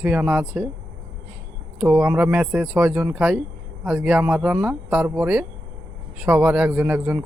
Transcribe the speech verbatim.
ছয় আনা আছে। তো আমরা ম্যাচে ছয়জন খাই, আজকে আমার রান্না, তারপরে সবার একজন একজন